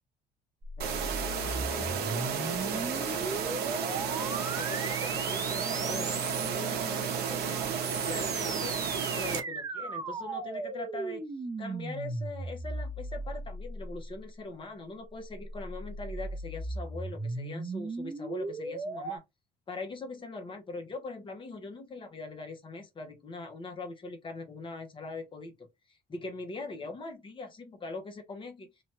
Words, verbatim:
Lo que uno quiere. Entonces uno tiene que tratar de cambiar ese, ese, la- esa parte también de la evolución del ser humano. Uno no puede seguir con la misma mentalidad que seguían sus abuelos, que seguían su, su bisabuelo, que seguía su mamá. Para ellos eso que sea normal, pero yo, por ejemplo, a mi hijo, yo nunca en la vida le daría esa mezcla de que una, una arroz, habichuela y carne con una ensalada de codito. De que en mi día a día, un mal día, sí, porque algo que se comía aquí.